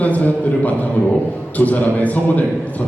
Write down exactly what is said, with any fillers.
사연들을 바탕으로 두 사람의 서문을